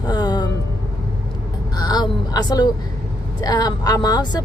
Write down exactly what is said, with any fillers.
అసలు ఆ మాంస